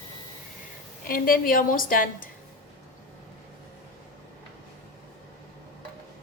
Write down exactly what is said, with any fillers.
And then we almost done.